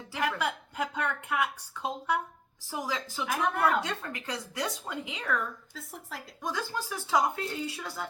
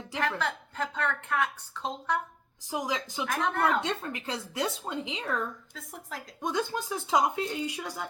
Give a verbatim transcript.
different. Pepper, peppercax cola? So they're, so two of them are different because this one here. This looks like. Well, this one says toffee. Are you sure that's not?